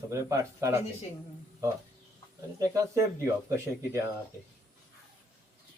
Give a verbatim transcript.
सगळे पार्ट्स काढायचे हय आणि ताका शेप दिवप कशें कितें आहा तें